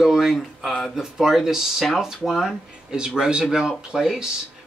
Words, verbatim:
Going uh, the farthest south one is Roosevelt Place,